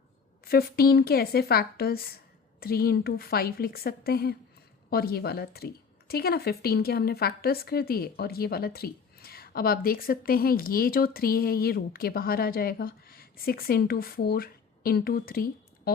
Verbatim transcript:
Fifteen के ऐसे factors three into five लिख सकते हैं और ये वाला थ्री, ठीक है ना। फिफ्टीन के हमने फैक्टर्स कर दिए और ये वाला थ्री। अब आप देख सकते हैं ये जो थ्री है ये रूट के बाहर आ जाएगा। Six into four into three